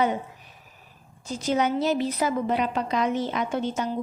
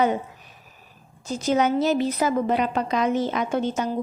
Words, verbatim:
Cicilannya bisa beberapa kali atau ditangguh